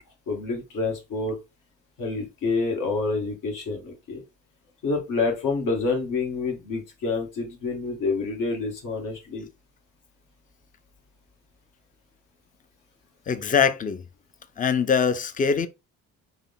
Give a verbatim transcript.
public transport, healthcare, or education. Okay, so the platform doesn't win with big scams; it's win with everyday dishonestly. Exactly. And the scary